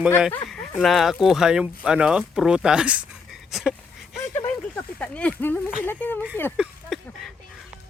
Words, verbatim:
mga nakuha yung ano, prutas. Ay, ito ba yung kikapitan niya? Naman sila, naman sila.